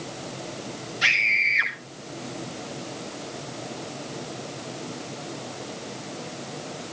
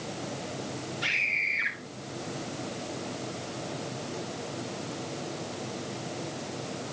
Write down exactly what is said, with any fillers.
(no speech)